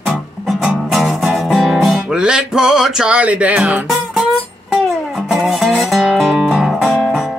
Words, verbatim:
Well, let poor Charlie down.